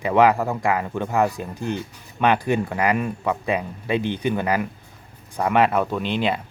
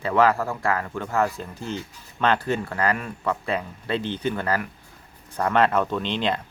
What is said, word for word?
แต่ว่าถ้าต้องการคุณภาพเสียงที่มากขึ้นกว่านั้นปรับแต่งได้ดีขึ้นกว่านั้นสามารถเอาตัวนี้เนี่ย